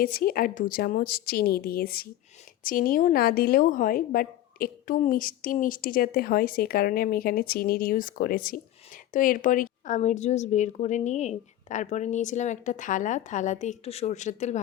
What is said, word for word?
দিয়েছি আর দু চামচ চিনি দিয়েছি। চিনিও না দিলেও হয়, বাট একটু মিষ্টি মিষ্টি যাতে হয় সে কারণে আমি এখানে চিনির ইউজ করেছি। তো এরপরে আমের জুস বের করে নিয়ে তারপরে নিয়েছিলাম একটা থালা, থালাতে একটু সরষের তেল